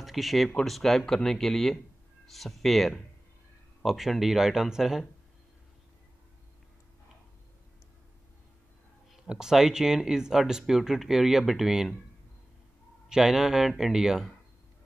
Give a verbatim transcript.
की शेप को डिस्क्राइब करने के लिए sphere, option D right answer है। Aksai chain is a disputed area between China and India,